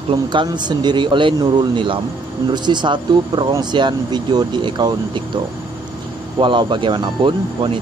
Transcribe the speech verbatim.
Diklumkan sendiri oleh Nurul Nilam menerusi satu perkongsian video di akun TikTok. Walau bagaimanapun, wanita